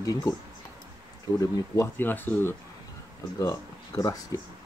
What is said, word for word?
jengkot. So dia punya kuah dia rasa agak keras sikit.